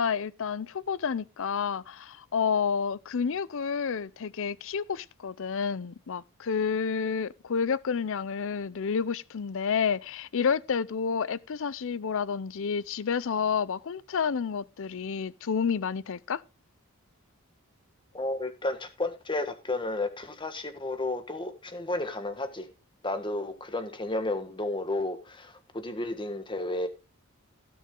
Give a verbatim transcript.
아 일단 초보자니까 어 근육을 되게 키우고 싶거든. 막 그 골격 근량을 늘리고 싶은데 이럴 때도 에프 사십오라든지 집에서 막 홈트하는 것들이 도움이 많이 될까? 어, 일단 첫 번째 답변은 에프 사십으로도 충분히 가능하지. 나도 그런 개념의 운동으로 보디빌딩 대회